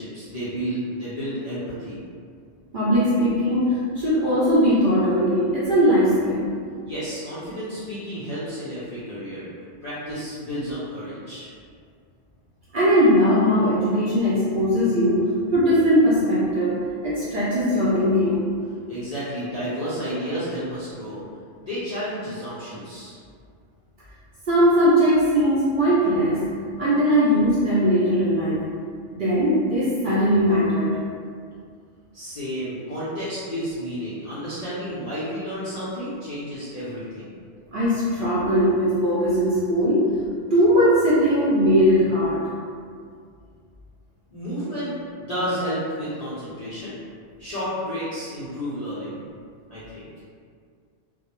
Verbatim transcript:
They build they build empathy. Public speaking should also be taught early. It's a life skill. Yes, confident speaking helps in every career. Practice builds up courage. And I love how education exposes you to different perspective. It stretches your thinking. Exactly, diverse ideas help us grow. They challenge assumptions. Some subjects seems pointless until I use them later in life. Then they suddenly mattered. Same. Context gives meaning. Understanding why we learn something changes everything. I struggled with focus in school. Too much sitting made it hard. Movement does help with concentration. Short breaks improve learning, I think.